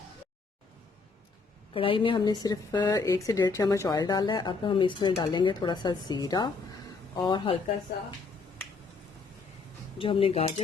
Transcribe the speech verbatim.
कढ़ाई में हमने सिर्फ एक से डेढ़ चम्मच ऑयल डाला है। अब हम इसमें डालेंगे थोड़ा सा जीरा और हल्का सा जो हमने गाजर